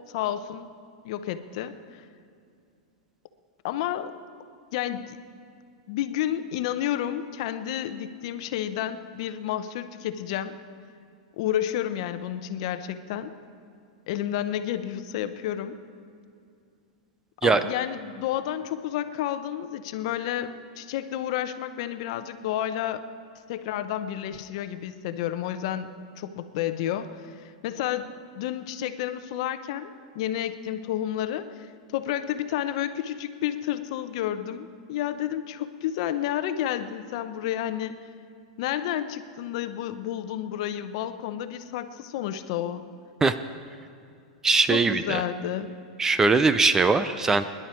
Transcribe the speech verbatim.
sağ olsun yok etti. Ama yani bir gün inanıyorum kendi diktiğim şeyden bir mahsul tüketeceğim. Uğraşıyorum yani bunun için gerçekten. Elimden ne geliyorsa yapıyorum. Ama Ya yani doğadan çok uzak kaldığımız için böyle çiçekle uğraşmak beni birazcık doğayla tekrardan birleştiriyor gibi hissediyorum. O yüzden çok mutlu ediyor. Mesela dün çiçeklerimi sularken yeni ektiğim tohumları toprakta bir tane böyle küçücük bir tırtıl gördüm. Ya dedim çok güzel. Ne ara geldin sen buraya hani? Nereden çıktın da bu- buldun burayı? Balkonda bir saksı sonuçta o. Çok şey bir de güzeldi. şöyle de bir şey var. Sen